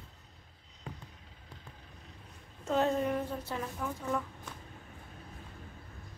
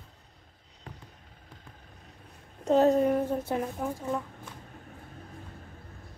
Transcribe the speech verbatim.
तो ऐसे ही मैं चल चैनल पहुँच चला।